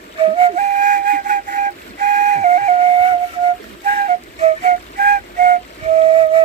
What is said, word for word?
(no speech)